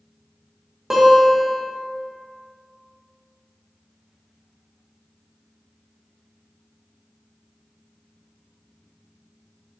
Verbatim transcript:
(no speech)